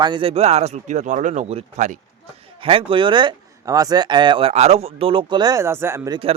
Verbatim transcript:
পাঙি যাইব আর চুক্তি বা তোমার হলে নগরীত ফারি হ্যাং কইরে আছে আরব দৌলক কলে আছে আমেরিকার